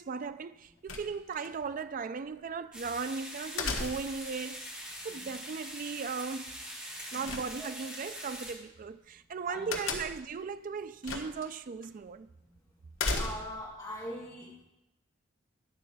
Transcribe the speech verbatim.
what happened? You're feeling tight all the time and you cannot run, you cannot just go anywhere. So definitely um, not body hugging dress, comfortable clothes. And one thing I like, do you like to wear heels or shoes more? Uh, I